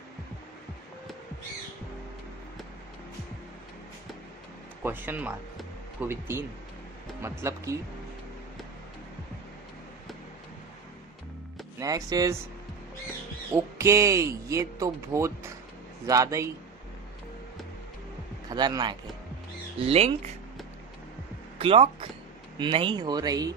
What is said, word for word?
Question mark को भी तीन, मतलब कि नेक्स्ट इज ओके। ये तो बहुत ज्यादा ही खतरनाक है। लिंक क्लॉक नहीं हो रही